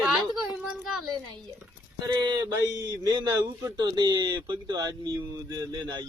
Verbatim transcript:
आज को ईमान का लेना ही है। अरे भाई मैं मैं ऊपर तो दे पग तो आदमी लेना आई।